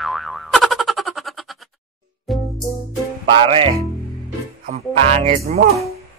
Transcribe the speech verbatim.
Pare, ang pangit mo.